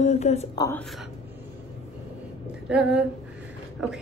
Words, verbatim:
this off. Ta-da. Okay.